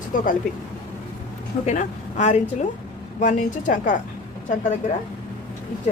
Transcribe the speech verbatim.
తో కలిపి ఓకేనా. ఆరు ఇంచులు వన్ ఇంచు చంక చంక దగ్గర